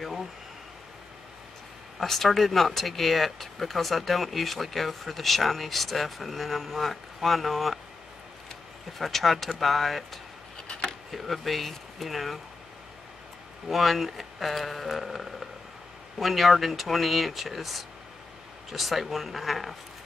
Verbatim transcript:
I started not to get, because I don't usually go for the shiny stuff, and then I'm like, why not? If I tried to buy it, it would be, you know, one uh, one yard and twenty inches, just say one and a half.